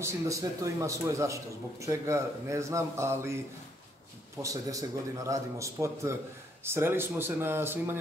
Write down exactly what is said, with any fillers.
Mislim da sve to ima svoje zašto, zbog čega ne znam, ali posle deset godina radimo spot. Sreli smo se na snimanju